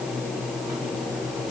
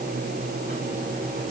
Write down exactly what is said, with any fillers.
(no speech)